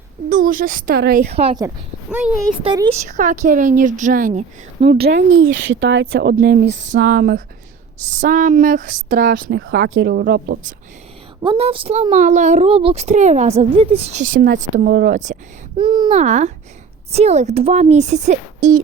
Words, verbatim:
дуже старий хакер. Ну, є і старіші хакери, ніж Дженні. Ну, Дженні вважається одним із самих, самих страшних хакерів Роблокса. Вона взламала Roblox три рази в дві тисячі сімнадцятому році на цілих два місяці і